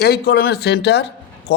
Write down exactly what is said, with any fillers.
এই কলামের সেন্টার